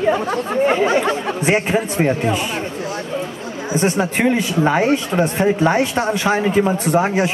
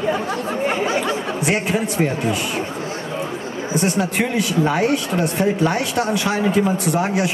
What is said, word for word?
sehr grenzwertig. Es ist natürlich leicht, oder es fällt leichter anscheinend, jemand zu sagen, ja, ich